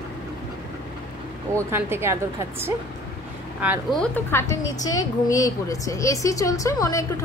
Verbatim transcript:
ও ওখান থেকে আদর খাচ্ছে আর ও তো খাটের নিচে ঘুমিয়েই পড়েছে। এসি চলছে, মনে একটু